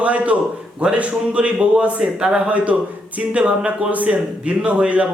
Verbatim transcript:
হয়তো ঘরে সুন্দরী বউ আছে, তারা হয়তো চিন্তা ভাবনা করছেন ভিন্ন হয়ে যাব।